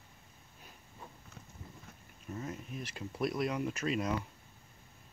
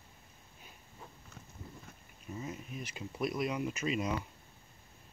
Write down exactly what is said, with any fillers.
Alright, he is completely on the tree now.